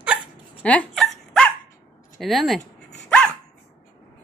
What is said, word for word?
ഏ എന്നാന്നേ